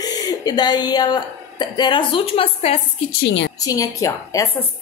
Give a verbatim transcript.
E daí ela... Eram as últimas peças que tinha. Tinha aqui, ó. Essas